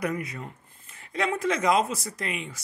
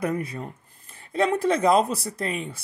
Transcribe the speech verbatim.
Dungeon. Ele é muito legal, você tem